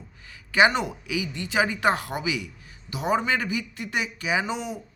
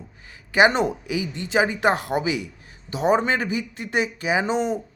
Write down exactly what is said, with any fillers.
কেন এই দ্বিচারিতা হবে? ধর্মের ভিত্তিতে কেন